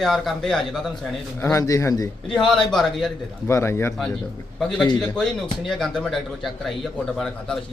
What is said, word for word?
ਤਿਆਰ ਕਰਦੇ ਆ ਜਿੱਦਾਂ ਤੁਹਾਨੂੰ ਸੈਣੇ ਦੇ ਹਾਂਜੀ ਹਾਂਜੀ ਜੀ ਹਾਂ ਨਾ ਬਾਰਾਂ ਹਜ਼ਾਰ ਹੀ ਦੇ ਦਾਂ ਬਾਰਾਂ ਹਜ਼ਾਰ ਦੀ ਬਾਕੀ ਬੱਚੀ ਦੇ ਕੋਈ ਨੁਕਸ ਨਹੀਂ ਹੈ ਗੰਦਰ ਮੈਂ ਡਾਕਟਰ ਕੋਲ ਚੈੱਕ ਕਰਾਈ ਆ ਕੋਟਾ ਪਾਣਾ ਖਾਤਾ ਬੱਚੀ